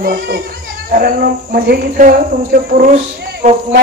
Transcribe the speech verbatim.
कारण म्हणजे इथं तुमचे पुरुष